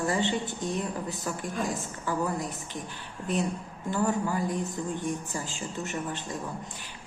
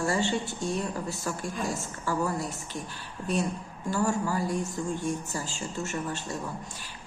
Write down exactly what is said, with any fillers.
Залежить і високий тиск або низький. Він нормалізується, що дуже важливо.